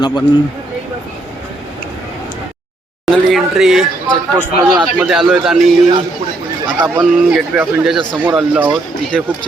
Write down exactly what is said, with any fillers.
आपण entry checkpost मधून आतमध्ये आलो आहेत आणि आता आपण गेटवे ऑफ इंडियाच्या समोर आलेलो आहोत. इथे खूप